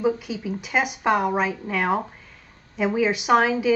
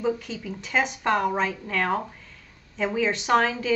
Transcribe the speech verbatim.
bookkeeping test file right now, and we are signed in